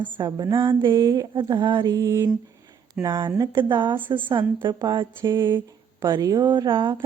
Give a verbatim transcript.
ਸਭਨਾਂ ਦੇ ਆਧਾਰੀਨ। ਨਾਨਕ ਦਾਸ ਸੰਤ ਪਾਛੇ ਪਰਿਓ ਰਾਖ